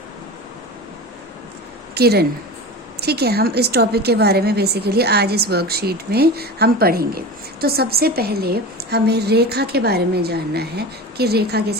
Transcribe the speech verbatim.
किरण। ठीक है, हम इस टॉपिक के बारे में बेसिकली आज इस वर्कशीट में हम पढ़ेंगे। तो सबसे पहले हमें रेखा के बारे में जानना है कि रेखा किसे